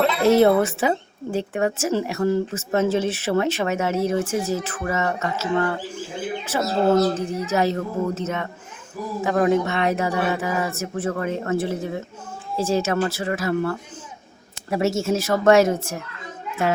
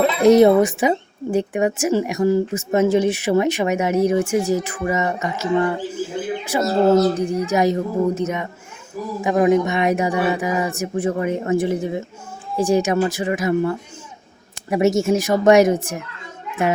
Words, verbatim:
এই অবস্থা দেখতে পাচ্ছেন। এখন পুষ্পাঞ্জলির সময় সবাই দাঁড়িয়ে রয়েছে, যে ঠুরা কাকিমা সব বোন দিদি যাই হোক বৌদিরা, তারপর অনেক ভাই দাদারা তারা আছে পুজো করে অঞ্জলি দেবে। এই যে এটা আমার ছোটো ঠাম্মা, তারপরে কি এখানে সবাই রয়েছে।